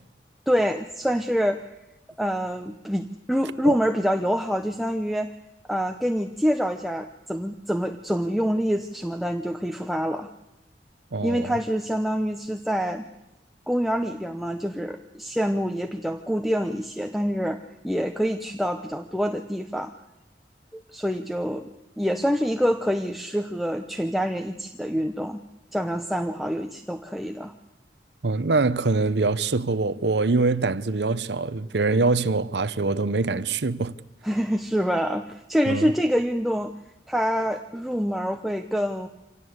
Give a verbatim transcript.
对，算是呃比入入门比较友好，就相当于呃给你介绍一下怎么怎么怎么用力什么的，你就可以出发了。因为它哦，是相当于是在公园里边嘛，就是线路也比较固定一些，但是也可以去到比较多的地方，所以就也算是一个可以适合全家人一起的运动，叫上三五好友一起都可以的。哦，那可能比较适合我。我因为胆子比较小，别人邀请我滑雪，我都没敢去过。是吧？确实是嗯，这个运动，它入门儿会更